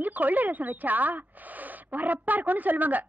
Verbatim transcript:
கொள்ளை ரசம் வச்சா வரப்பா இருக்கும்னு சொல்லுவாங்க.